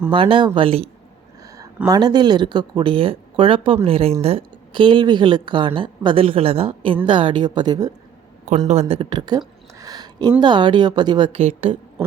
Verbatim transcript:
மனவலி, மனதில் இருக்கக்கூடிய குழப்பம் நிறைந்த கேள்விகளுக்கான பதில்களை தான் இந்த ஆடியோ பதிவு கொண்டு வந்துக்கிட்டு இருக்கு. இந்த ஆடியோ பதிவை கேட்டு